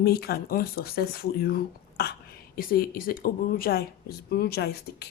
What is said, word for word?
make an unsuccessful Iru. Ah, it's a it's a oburujai, it's burujai stick.